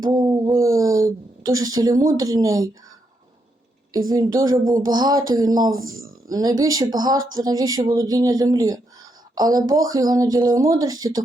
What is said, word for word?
був дуже ціломудрений, і він дуже був багатий, він мав найбільше багатство, найбільше володіння землі. Але Бог його наділив мудрості